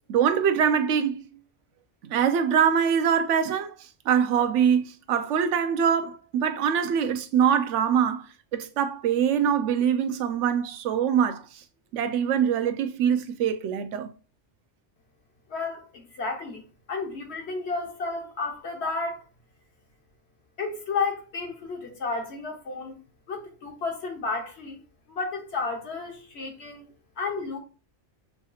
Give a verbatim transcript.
Don't be dramatic as if drama is our passion, our hobby, our full time job. But honestly, it's not drama, it's the pain of believing someone so much that even reality feels fake later. Well, exactly. And rebuilding yourself after that, it's like painfully recharging a phone with two percent battery, but the charger is shaking and loop.